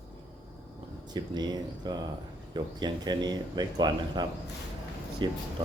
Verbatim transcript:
คลิปนี้ก็จบเพียงแค่นี้ไว้ก่อนนะครับคลิปต่